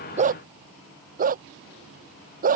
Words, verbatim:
(no speech)